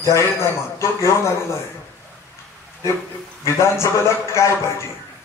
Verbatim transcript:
जाहीरनामा तो घेऊन आलेला आहे. ते विधानसभेला काय पाहिजे